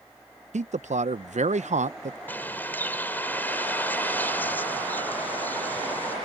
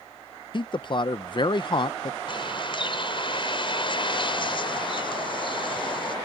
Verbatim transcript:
Heat the plotter very hot.